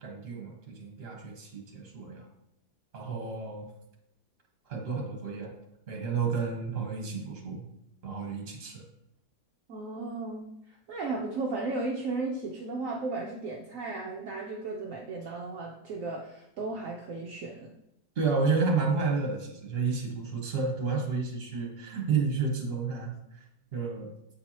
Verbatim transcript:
等于嘛，最近第二学期结束了呀，然后很多很多作业，每天都跟朋友一起读书，然后就一起吃。哦，那也还不错，反正有一群人一起吃的话，不管是点菜啊，还是大家就各自买便当的话，这个都还可以选。对啊，我觉得还蛮快乐的，其实就一起读书，吃读完书一起去一起去吃中餐，就